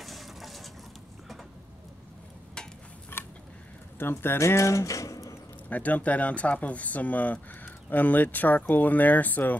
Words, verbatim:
Dump that in. I dumped that on top of some uh, unlit charcoal in there, so